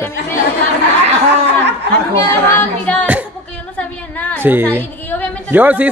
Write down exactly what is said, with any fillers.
A mí me dejaban mirar eso porque yo no sabía nada. Sí. O sea, y, y obviamente yo sí